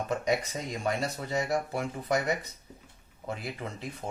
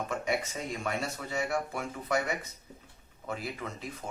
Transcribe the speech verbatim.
यहाँ पर x है ये माइनस हो जाएगा पॉइंट टू फाइव एक्स और ये ट्वेंटी फोर